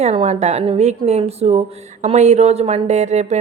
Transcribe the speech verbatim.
అనమాట week names. అమ్మ ఈరోజు మండే, రేపు